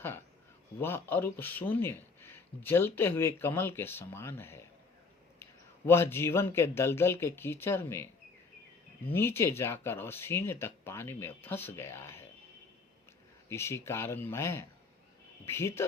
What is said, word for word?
था, वह अरूप शून्य जलते हुए कमल के समान है। वह जीवन के दलदल के कीचड़ में नीचे जाकर और सीने तक पानी में फंस गया है। इसी कारण मैं भीतर